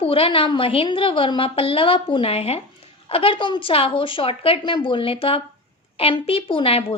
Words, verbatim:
पूरा नाम महेंद्र वर्मा पल्लवा पूनाय है। अगर तुम चाहो शॉर्टकट में बोलने तो आप एम पी पूनाय बोल